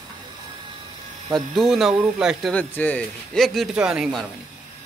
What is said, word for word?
બધું નવરું પ્લાસ્ટર જ છે, એક ઈંટ ચોયા નહીં મારવાની.